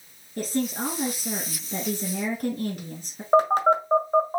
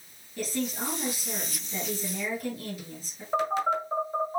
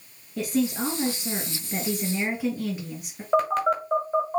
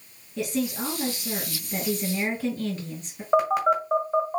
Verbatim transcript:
It seems almost certain that these American Indians